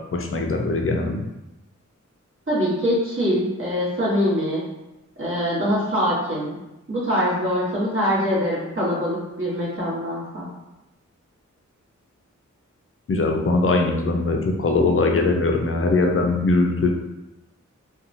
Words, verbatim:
Hoşuna gider böyle genelde. Tabii ki chill, e, samimi, e, daha sakin. Bu tarz bir ortamı tercih ederim kalabalık bir mekandansa. Güzel, bu konuda aynıyız. Ben de çok kalabalığa gelemiyorum ya. Her yerden gürültü.